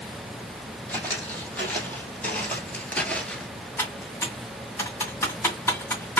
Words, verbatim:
(no speech)